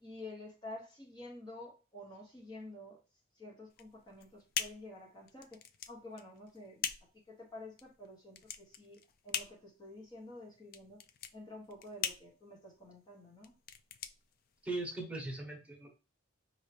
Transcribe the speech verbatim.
y el estar siguiendo o no siguiendo ciertos comportamientos pueden llegar a cansarte. Aunque bueno, no sé a ti qué te parezca, pero siento que sí, en lo que te estoy diciendo, describiendo, entra un poco de lo que tú me estás comentando, ¿no? Sí, es que precisamente